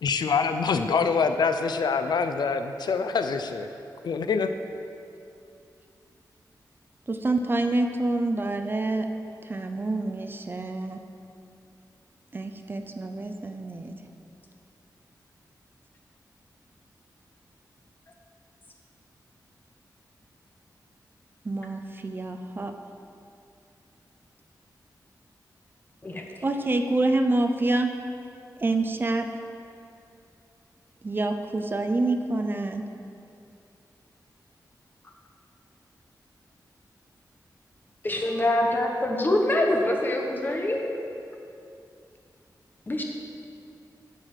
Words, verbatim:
شوهرت باز گارو باید دست شهروند زد. چه وضعشه؟ خونه اینو دوستان تایمتون داره تموم میشه، اکتتون رو بزنید. مافیاها اوکی، گروه مافیا امشب یاکوزایی میکنن. بشون درد زود نبود واسه یاکوزایی؟